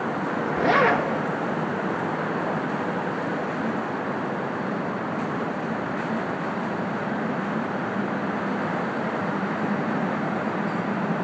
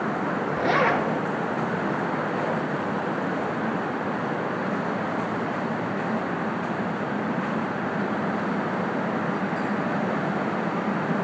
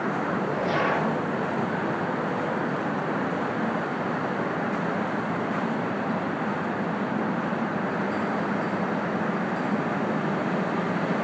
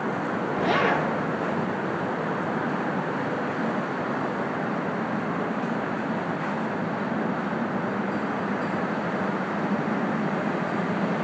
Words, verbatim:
(no speech)